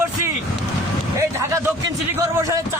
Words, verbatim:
এই ঢাকা দক্ষিণ সিটি কর্পোরেশনের